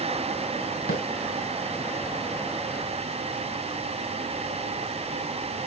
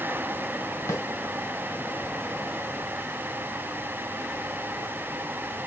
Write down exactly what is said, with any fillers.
(no speech)